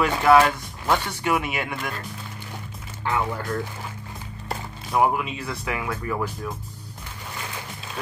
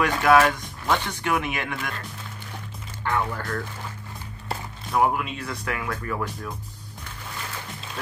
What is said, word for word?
Anyways, guys, let's just go and get into this. Ow, that hurt. No, we're going to use this thing like we always do.